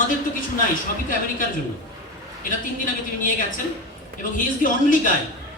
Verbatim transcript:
আমাদের তো কিছু নাই, সবই তো আমেরিকার জন্য। এটা তিন দিন আগে তিনি নিয়ে গেছেন এবং he is the only guy